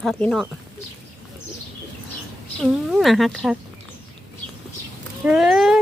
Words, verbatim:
ครับพี่น้องอืมนะฮักคักเฮ้ย